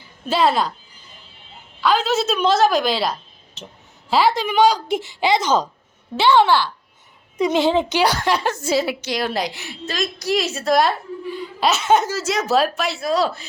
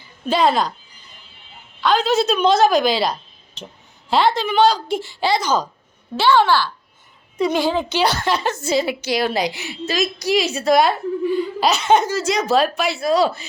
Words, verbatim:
দেখে না আমি তো বলছি তুমি মজা পাইবে এরা হ্যাঁ তুমি এ ধর দেখো না তুমি এখানে কেউ আসছে কেউ নাই তুমি কি হয়েছে তোমার তুমি যে ভয় পাইছো